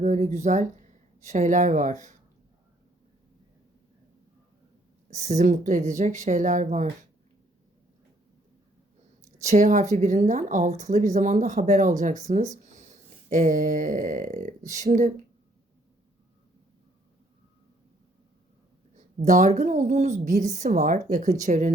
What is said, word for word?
Böyle güzel şeyler var. Sizi mutlu edecek şeyler var. Ç harfi birinden altılı bir zamanda haber alacaksınız. Ee, şimdi dargın olduğunuz birisi var yakın çevrenizde.